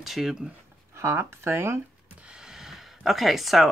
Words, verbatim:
tube hop thing. Okay, so